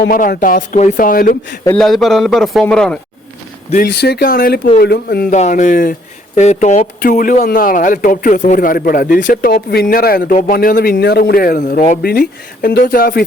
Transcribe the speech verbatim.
പെർഫോമറാണ്. Task vice ആണെങ്കിലും എല്ലാവരും പറഞ്ഞാലും പെർഫോമറാണ്. ദിൽഷയ്ക്ക് ആണെങ്കിൽ പോലും എന്താണ് ടോപ്പ് ടൂവിൽ വന്ന ആളാണ്. അല്ല top two sorry മാറിപ്പോടാ. Dilsha top വിന്നറായിരുന്നു. Top വണ്ണിൽ വന്ന വിന്നറും കൂടി ആയിരുന്നു. റോബിനി എന്തോ